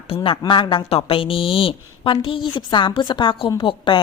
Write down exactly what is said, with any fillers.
ถึงหนักมากดังต่อไปนี้วันที่ยี่สิบสามพฤษภาคมหกสิบแปด